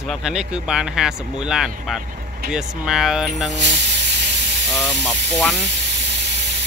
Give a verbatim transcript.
สำหรับคันนี้คือบานห้าสิบมูลล้านบาทเวียสมาหนึ่งหมอบป้อน